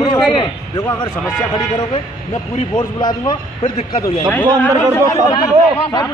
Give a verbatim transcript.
देखो अगर समस्या खड़ी करोगे मैं पूरी फोर्स बुला दूंगा, फिर दिक्कत हो जाएगी।